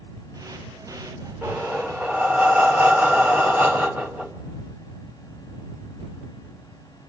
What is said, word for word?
(no speech)